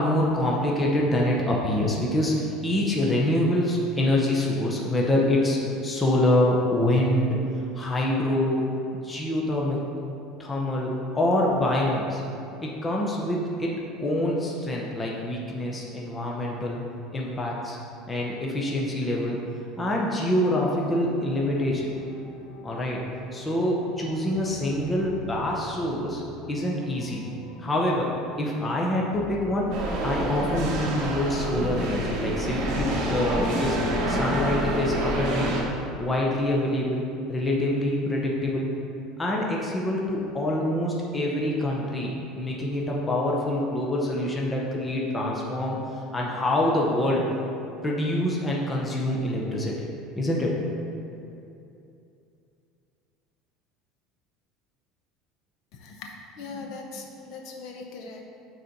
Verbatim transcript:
more complicated than it appears, because each renewable s- energy source, whether it's solar, wind, hydro, geothermal, thermal, or biomass, it comes with its own strength, like weakness, environmental impacts, and efficiency level, and geographical limitation. All right. So choosing a single vast source isn't easy. However, if I had to pick one, I often lean towards solar energy, like simply uh, because sunlight is abundant, widely available, relatively predictable, and accessible to almost every country, making it a powerful global solution that create, transform, and how the world produce and consume electricity, isn't it? Yeah, that's that's very correct.